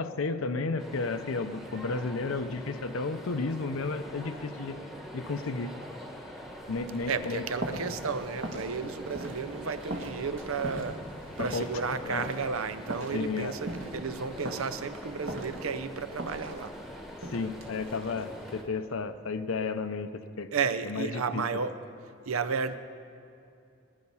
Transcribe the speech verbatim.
passeio também, né? Porque assim, o, o brasileiro é o difícil, até o turismo mesmo é difícil de, de conseguir. Nem, nem é, tem aquela questão, né? Para eles o brasileiro não vai ter o dinheiro para segurar a carga lá. Então ele pensa, eles vão pensar sempre que o brasileiro quer ir para trabalhar lá. Sim, aí acaba de ter essa, essa ideia na mente. Assim, que é, é mais e difícil. A maior. E a verdade.